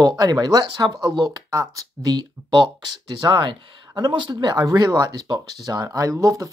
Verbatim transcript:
But anyway, let's have a look at the box design. And I must admit, I really like this box design. I love the